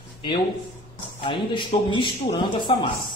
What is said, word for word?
eu ainda estou misturando essa massa.